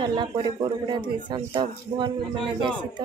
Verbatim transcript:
सारा पर गोड़ गुड़ा धोइसन तब भल माने जैसी तो